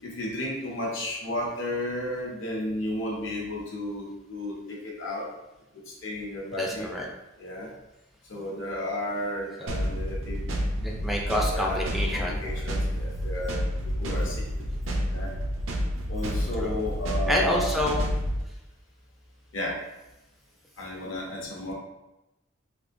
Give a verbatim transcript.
If you drink too much water, then you won't be able to, to take it out. It would stay in your That's body. correct. Yeah. So there are uh, negative It may cause uh, complication. complications if uh, people are sick. Yeah. Also, And uh, also, yeah, I wanna add some more.